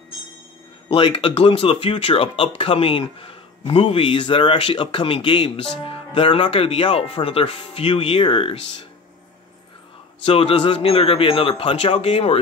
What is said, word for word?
like a glimpse of the future of upcoming movies that are actually upcoming games that are not going to be out for another few years. So does this mean there's going to be another Punch-Out game, or